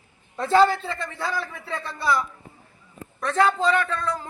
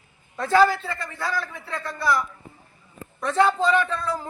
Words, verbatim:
ప్రజా వ్యతిరేక విధానాలకు వ్యతిరేకంగా ప్రజా పోరాటంలో